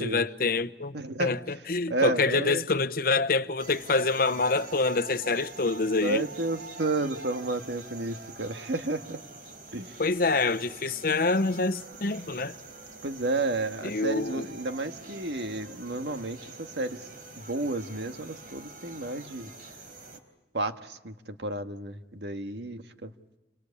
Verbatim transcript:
tiver tempo. Qualquer dia desse, quando eu tiver tempo, eu vou ter que fazer uma maratona dessas séries todas aí. Vai pensando pra arrumar tempo nisso, cara. Pois é, o difícil é arranjar esse tempo, né? Pois é, as eu... séries, ainda mais que normalmente essas séries boas mesmo, elas todas têm mais de quatro, cinco temporadas, né? E daí fica